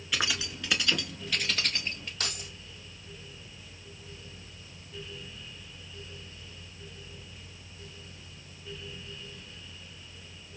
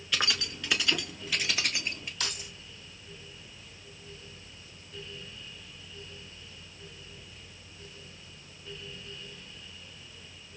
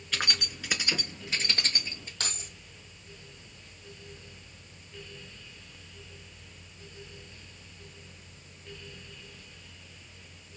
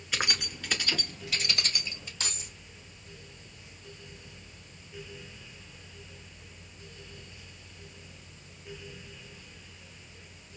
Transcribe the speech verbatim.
(no speech)